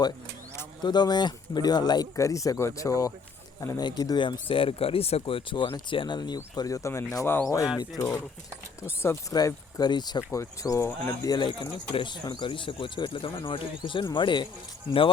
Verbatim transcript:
હોય તો તમે વિડીયો લાઈક કરી શકો છો અને મેં કીધું એમ શેર કરી શકો છો અને ચેનલની ઉપર જો તમે નવા હોય મિત્રો તો સબસ્ક્રાઈબ કરી શકો છો અને બેલ આઇકનને પ્રેસ પણ કરી શકો છો એટલે તમને નોટિફિકેશન મળે નવા